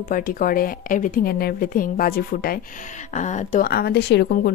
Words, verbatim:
Party করে, everything and everything, বাজি ফুটায়। তো আমাদের সেরকম